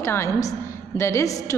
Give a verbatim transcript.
times, that is two.